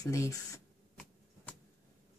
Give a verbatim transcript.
leaf.